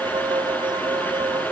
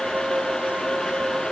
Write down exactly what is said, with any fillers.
(no speech)